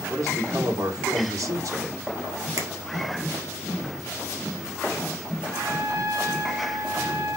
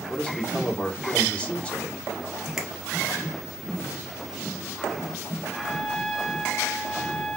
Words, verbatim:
What has become of our friend Jacinto?